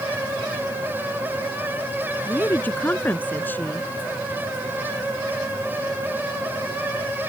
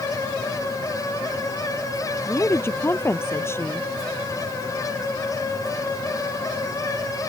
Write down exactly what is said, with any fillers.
"Where did you come from?" said she.